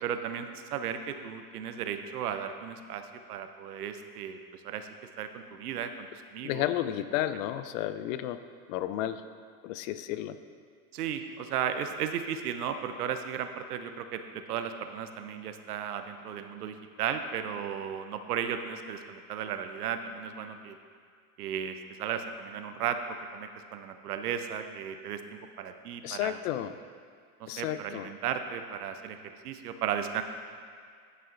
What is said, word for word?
pero también saber que tú tienes derecho a darte un espacio para poder, este, pues, ahora sí que estar con tu vida, con tus amigos, Dejarlo digital, ¿no? O sea, vivirlo normal, por así decirlo. Sí, o sea, es es difícil, ¿no? Porque ahora sí gran parte, yo creo que de todas las personas también ya está dentro del mundo digital, pero no por ello tienes que desconectar de la realidad. También es bueno que que, este, salgas a caminar un rato, que conectes con la naturaleza, que te des tiempo para ti, para, Exacto, no sé, para exacto. alimentarte, para hacer ejercicio, para descansar.